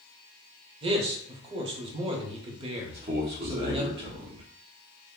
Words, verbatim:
This, of course, was more than he could bear. His voice was so angertoned.